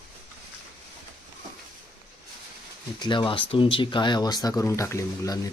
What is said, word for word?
इथल्या वास्तूंची काय अवस्था करून टाकली मुलांनी